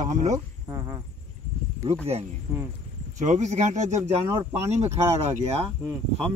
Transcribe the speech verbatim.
हम लोग रुक जाएंगे। चौबीस घंटा जब जानवर पानी में खड़ा रह गया हम